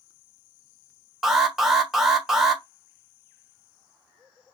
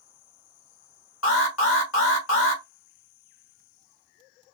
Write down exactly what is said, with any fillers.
(no speech)